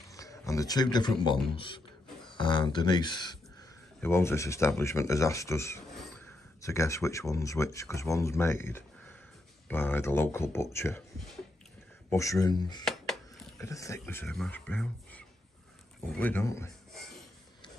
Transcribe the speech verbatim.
And the two different ones, and Denise, who owns this establishment, has asked us to guess which one's which, because one's made by the local butcher. Mushrooms, get a thickness of hash browns. Lovely, don't they?